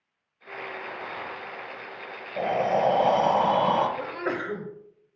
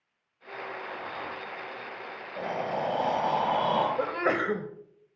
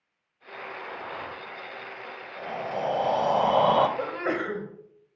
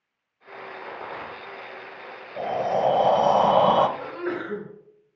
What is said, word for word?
(no speech)